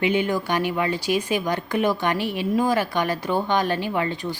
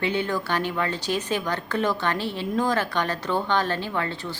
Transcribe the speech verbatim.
పెళ్లిలో కానీ వాళ్ళు చేసే వర్క్లో కానీ ఎన్నో రకాల ద్రోహాలని వాళ్ళు చూసి